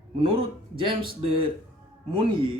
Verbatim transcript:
Menurut James de Monnier,